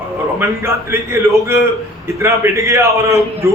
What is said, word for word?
Roman Catholic के लोग इतना bit गया और जो